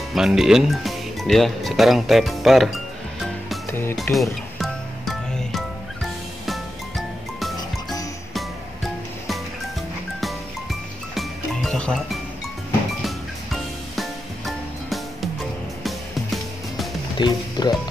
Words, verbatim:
mandiin dia, sekarang tepar tidur. Hai. Hai kakak. Tibra.